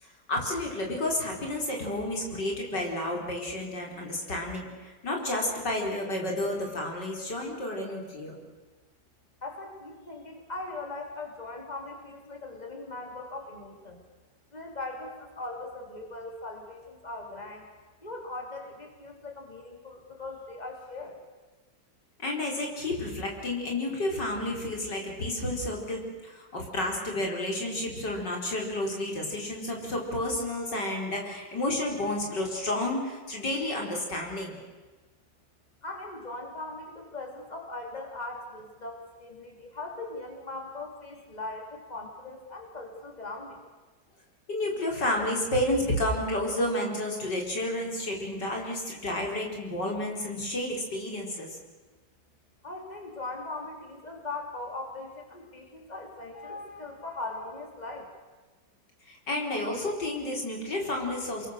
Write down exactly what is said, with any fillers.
Absolutely, because happiness at home is created by love, patience, and understanding, not just by, by whether the family is joint or nuclear. As I keep thinking, I realize a joint family feels like a living network of emotions, where guidance is always available, celebrations are grand, even ordinary day feels like a meaningful because they are shared. And as I keep reflecting, a nuclear family feels like a peaceful circle of trust where relationships are nurtured closely, decisions are so personal, and emotional bonds grow strong through daily understanding. And in joint family, the presence of elder adds wisdom, stability, helping young members face life with confidence and cultural grounding. In nuclear families, parents become closer mentors to their children, shaping values through direct involvements and shared experiences. I think joint family teaches us that cooperation and patience are essential skills for harmonious life. And I also think these nuclear families also